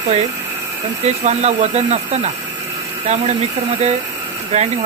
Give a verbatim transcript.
पण तेजपानला वजन नसतं ना, त्यामुळे मिक्सरमध्ये ग्राइंडिंग